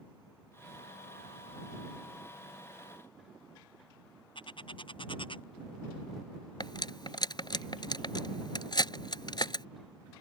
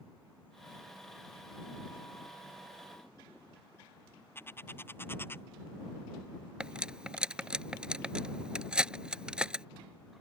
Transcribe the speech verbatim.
(no speech)